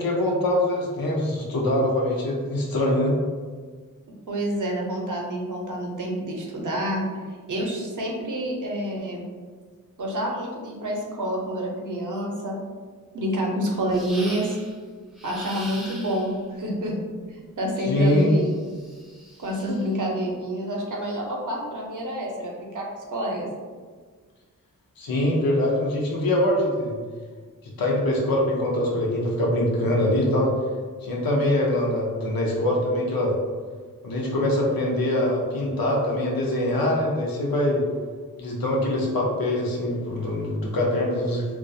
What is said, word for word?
Quer voltar aos velhos tempos, estudar novamente é estranho, né? Pois é, da vontade de voltar no tempo de estudar. Eu sempre eh, gostava muito de ir para a escola quando era criança, brincar com os coleguinhas, achava muito bom estar sempre Sim, ali com essas brincadeirinhas. Acho que a melhor parte para mim era essa, era brincar com os colegas. sim, verdade. A gente não via a hora de estar indo pra escola para encontrar os coleguinhas, para ficar brincando ali e tal. Tinha também eh, na, na, na escola também aquela. Quando a gente começa a aprender a pintar também, a desenhar, né? Daí você vai. Eles dão aqueles papéis assim do, do, do caderno.